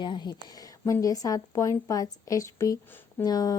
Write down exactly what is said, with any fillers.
आहे, म्हणजे सात पॉईंट पाच एच पी